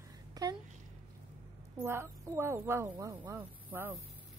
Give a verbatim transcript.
Kan? Wow, wow, wow, wow, wow, wow.